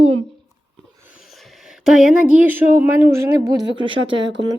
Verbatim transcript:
Так, я сподіваюся, що в мене вже не будуть виключати коментарі.